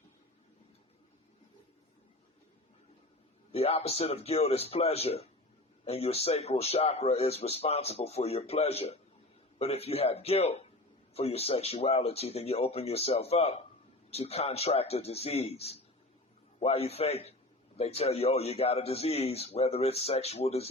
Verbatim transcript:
The opposite of guilt is pleasure, and your sacral chakra is responsible for your pleasure. But if you have guilt for your sexuality, then you open yourself up to contract a disease. Why you think they tell you, oh, you got a disease, whether it's sexual disease,